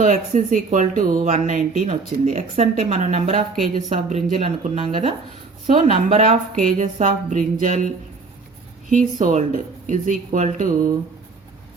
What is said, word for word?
So X is equal to one nineteen వచ్చింది. X అంటే మనం number of kgs of brinjal అనుకున్నాం కదా. So number of kgs of brinjal he sold is equal to